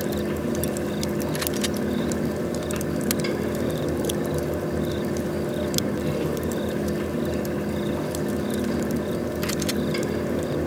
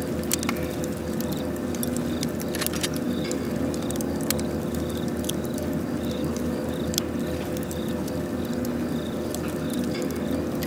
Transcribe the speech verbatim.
(no speech)